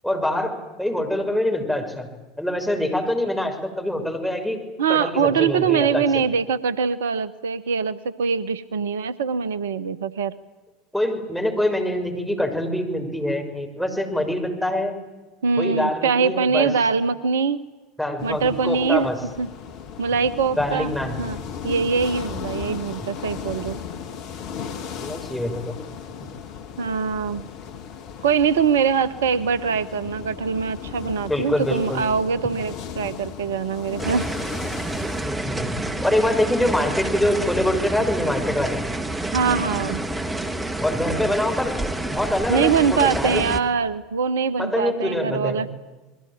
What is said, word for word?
और बाहर कई होटलों पे भी नहीं मिलता अच्छा, मतलब ऐसे देखा तो नहीं मैंने आज तक कभी होटलों पे है कि हाँ, कटहल की सब्जी होटल पे मिल तो रही है मैंने भी अलग से। नहीं देखा कटहल का अलग से कि अलग से कोई एक डिश बनी हो, ऐसा तो मैंने भी नहीं देखा खैर। कोई मैंने कोई मैंने नहीं देखी कि कटहल भी मिलती है, कि बस सिर्फ पनीर बनता है, वही हम्म, दाल शाही मखनी पनीर, बस। दाल मखनी, दाल मटर मखनी कोफ्ता पनीर, बस। मलाई कोफ्ता, गार्लिक नान। हाँ, ये यही मिलता, यही मिलता, सही बोल रहे हो। होना चाहिए वैसे तो। हाँ, कोई नहीं, तुम मेरे हाथ का एक बार ट्राई करना, कटहल मैं अच्छा बनाती हूँ, बिल्कुल तो तुम बिल्कुल। आओगे तो मेरे को ट्राई करके जाना मेरे पास। और एक बात देखिए, जो मार्केट के जो छोले भटूरे खाए तुमने मार्केट वाले, हाँ हाँ। और घर पे बनाओ पर बहुत अलग नहीं अलग बन छोले पाते सारे। यार, वो नहीं बन पता नहीं पाते क्यों नहीं हैं बन घर वाला। पाते।